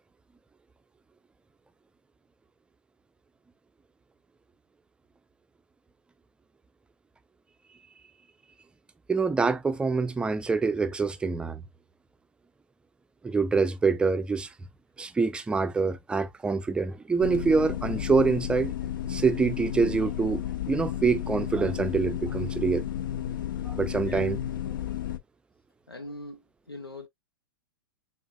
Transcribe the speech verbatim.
You know, that performance mindset is exhausting, man. You dress better, you s- speak smarter, act confident. Even if you are unsure inside, city teaches you to, you know, fake confidence until it becomes real. But sometimes, And you know,